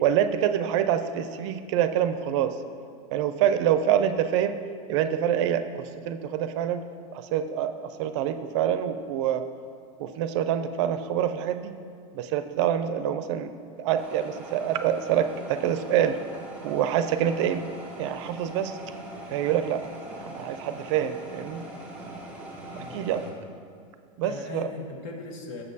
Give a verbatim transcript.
ولا انت كاتب حاجات على السي في كده كلام وخلاص؟ يعني لو فعلا لو فعلا انت فاهم يبقى انت فعلا اي كورسات اللي انت واخدها فعلا اثرت اثرت عليك وفعلا و... وفي نفس الوقت عندك فعلا خبره في الحاجات دي. بس لو تعلم لو مثلا قعدت يعني مثلا اسالك كذا سؤال وحاسك ان انت ايه يعني حافظ بس، هيقول لك لا انا عايز حد فاهم، فاهمني؟ اكيد يعني. بس انت بتدرس